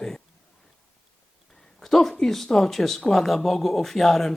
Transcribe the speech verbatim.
Kto w istocie składa Bogu ofiarę